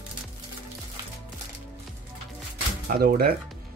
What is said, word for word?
அதோட